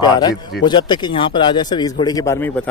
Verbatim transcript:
प्यारा वो जब तक यहाँ पर आ जाए। सर इस घोड़े के बारे में बता